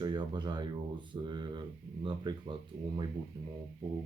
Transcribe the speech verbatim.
що я бажаю, з, наприклад, у майбутньому